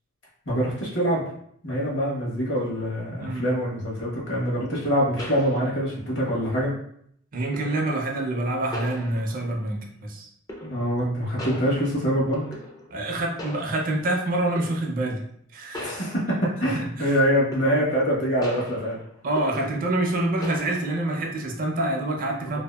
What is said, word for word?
ما جربتش تلعب بعيدا بقى عن المزيكا والافلام والمسلسلات والكلام ده، جربتش تلعب في لعبه معينه كده شدتك ولا حاجه؟ يمكن اللعبة الوحيدة اللي بلعبها حاليا سايبر بانك بس. اه انت ما ختمتهاش لسه سايبر بانك؟ خدت ختمتها في مرة وأنا مش واخد بالي. هي هي النهايه بتاعتها بتيجي على غفله فعلا. اه ختمتها وأنا مش واخد بالي، فزعلت لأن ما لحقتش استمتع، يا دوبك قعدت فيها